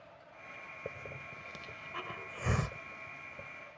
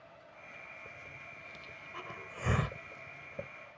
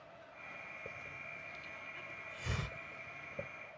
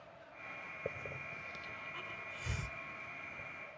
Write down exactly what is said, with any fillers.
(no speech)